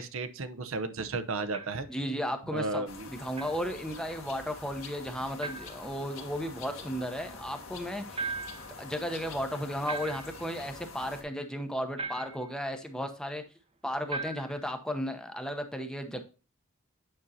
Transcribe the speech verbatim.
State से इनको seven sister कहा जाता है। जी जी आपको मैं सब दिखाऊंगा। और इनका एक वाटरफॉल भी है जहाँ मतलब वो वो भी बहुत सुंदर है। आपको मैं जगह जगह वाटरफॉल दिखाऊंगा। और यहाँ पे कोई ऐसे पार्क है जैसे जिम कॉर्बेट पार्क हो गया, ऐसे बहुत सारे पार्क होते हैं जहाँ पे तो आपको अलग अलग तरीके के